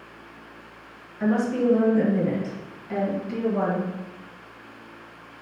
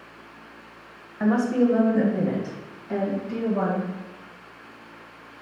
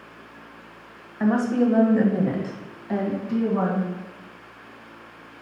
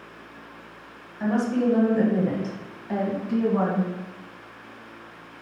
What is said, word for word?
I must be alone a minute, and, dear one,